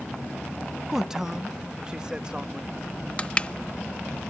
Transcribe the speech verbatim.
"Poor Tom," she said softly.